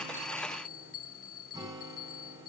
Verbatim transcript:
(no speech)